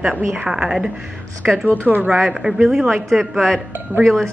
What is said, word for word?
that we had scheduled to arrive. I really liked it, but realistically